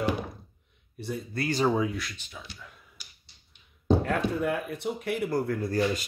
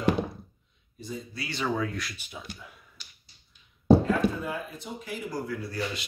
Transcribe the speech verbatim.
is that these are where you should start. After that, it's okay to move into the other